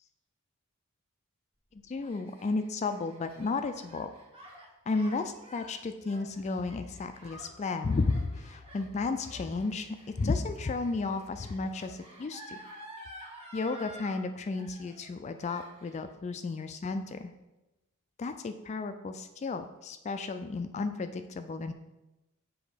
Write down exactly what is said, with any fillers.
I do, and it's subtle but noticeable. I'm less attached to things going exactly as planned. When plans change, it doesn't throw me off as much as it used to. Yoga kind of trains you to adopt without losing your center. That's a powerful skill, especially in unpredictable environments.